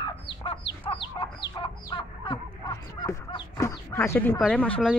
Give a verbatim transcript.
হাঁসে ডিম পারে মাশাআল্লাহ।